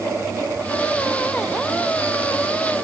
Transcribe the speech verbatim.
(no speech)